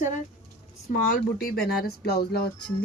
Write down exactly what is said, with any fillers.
చాలా స్మాల్ బుటీ బెనారస్ బ్లౌజ్ లా వచ్చింది.